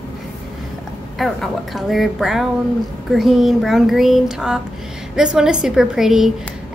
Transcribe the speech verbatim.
I don't know what color, brown, green, brown, green top. This one is super pretty.